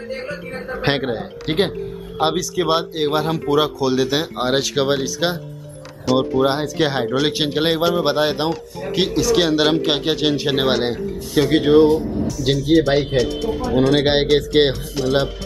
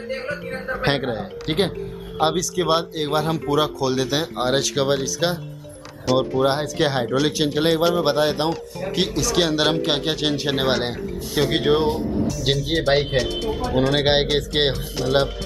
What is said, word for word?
फेंक रहे हैं। ठीक है, अब इसके बाद एक बार हम पूरा खोल देते हैं आर एच कवर इसका, और पूरा है इसके हाइड्रोलिक चेंज कर ले। एक बार मैं बता देता हूँ कि इसके अंदर हम क्या क्या चेंज करने वाले हैं, क्योंकि जो जिनकी ये बाइक है उन्होंने कहा है कि इसके मतलब